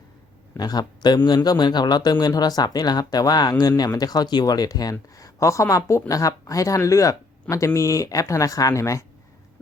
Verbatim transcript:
นะครับเติมเงินก็เหมือนกับเราเติมเงินโทรศัพท์นี่แหละครับแต่ว่าเงินเนี่ยมันจะเข้า G Wallet แทนพอเข้ามาปุ๊บนะครับให้ท่านเลือกมันจะมีแอปธนาคารเห็นไหม